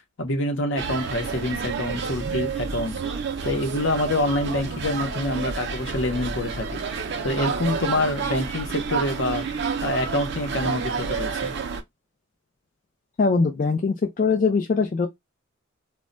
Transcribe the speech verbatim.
বিভিন্ন ধরনের অ্যাকাউন্ট হয়, সেভিংস অ্যাকাউন্ট, চলতি অ্যাকাউন্ট। তো এগুলো আমাদের অনলাইন ব্যাংকিংয়ের মাধ্যমে আমরা টাকা পয়সা লেনদেন করে থাকি। তো এরকম তোমার ব্যাংকিং সেক্টরে বা অ্যাকাউন্টিং এ কেন অভিজ্ঞতা রয়েছে? হ্যাঁ বন্ধু, ব্যাংকিং সেক্টরে যে বিষয়টা সেটা